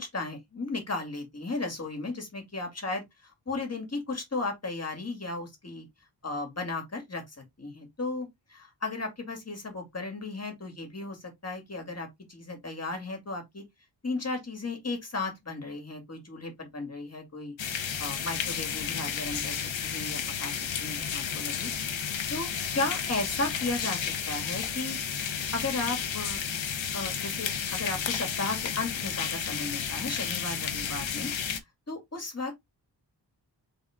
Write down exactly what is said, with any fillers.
कुछ टाइम निकाल लेती हैं रसोई में जिसमें कि आप शायद पूरे दिन की कुछ तो आप तैयारी या उसकी अ, बनाकर रख सकती हैं। तो अगर आपके पास ये सब उपकरण भी हैं तो ये भी हो सकता है कि अगर आपकी चीज़ें तैयार हैं तो आपकी तीन चार चीज़ें एक साथ बन रही हैं, कोई चूल्हे पर बन रही है, कोई अ, माइक्रोवेव में भी आप गरम कर सकती हैं या पका सकती हैं जहाँ आपको लगे। तो क्या ऐसा किया जा सकता है कि अगर आप अ अ, जैसे अगर आपको सप्ताह के अंत में ज़्यादा समय मिलता है, शनिवार, रविवार में, तो उस वक़्त